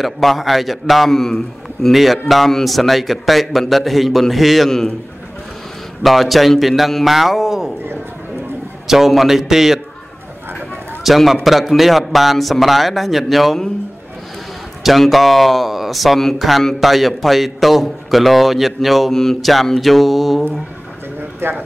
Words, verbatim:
របស់ឯកឧត្តមនាយឧត្តមសេនីយគតិបណ្ឌិតហ៊ីងប៊ុនហៀងដល់ចេញពីនឹងមកចូលមកនេះទៀតចឹងមកព្រឹកនេះអត់បានសម្រេចណាញាតិញោមចឹងក៏សំខាន់តៃអភ័យទោសគីឡូញាតិញោមចាំយូរ